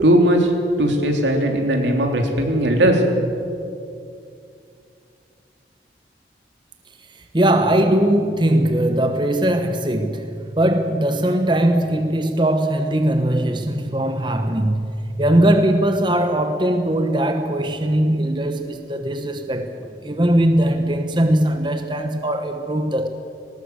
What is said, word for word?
Too much to stay silent in the name of respecting elders? Yeah, I do think uh, the pressure exists, but the sometimes it stops healthy conversations from happening. Younger people are often told that questioning elders is the disrespectful, even with the intention is understands or improve the